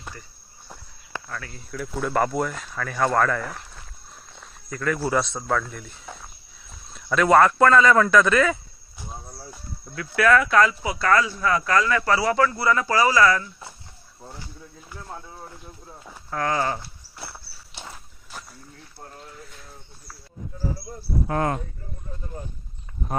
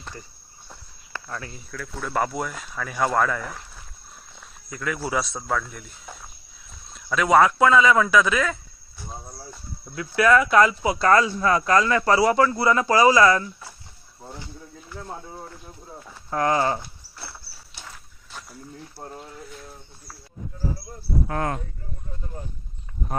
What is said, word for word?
आणि इकडे पुढे बाबू आहे आणि हा वाडा आहे. इकडे गुरं असतात बांधलेली. अरे वाघ पण आलाय म्हणतात रे. बिबट्या काल काल काल नाही परवा पण गुरांना पळवला. हा हा